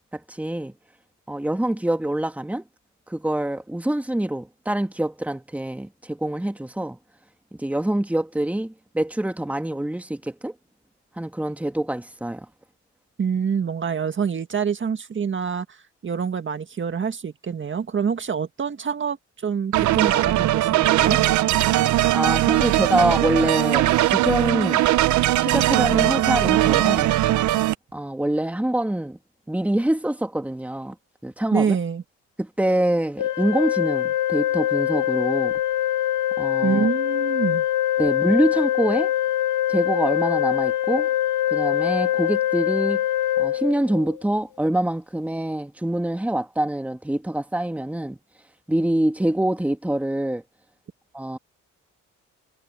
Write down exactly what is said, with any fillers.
같이 어 여성 기업이 올라가면 그걸 우선순위로 다른 기업들한테 제공을 해 줘서 이제 여성 기업들이 매출을 더 많이 올릴 수 있게끔 하는 그런 제도가 있어요. 음, 뭔가 여성 일자리 창출이나 이런 거에 많이 기여를 할 수 있겠네요. 그러면 혹시 어떤 창업 좀 제도를 마련하고 계신가요? 아 사실 제가 원래 지금 시작하려는 회사를 어 원래 한 번 미리 했었었거든요, 그 창업을. 네. 그때 인공지능 데이터 분석으로 어 음, 네, 물류 창고에 재고가 얼마나 남아 있고 그다음에 고객들이 어 십 년 전부터 얼마만큼의 주문을 해 왔다는 이런 데이터가 쌓이면은 미리 재고 데이터를